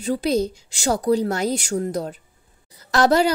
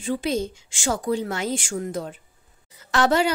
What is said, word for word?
রূপে সকল মাই সুন্দর। আবার